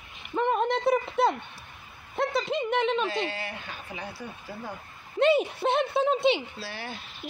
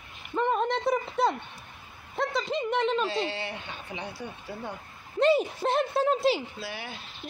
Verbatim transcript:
Mamma, han äter upp den. Hämta pinne eller någonting. Nej, han får äta upp den då. Nej, men hämta någonting. Nej.